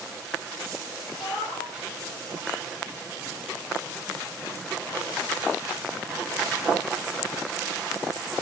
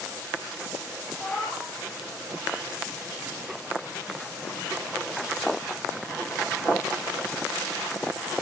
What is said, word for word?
(no speech)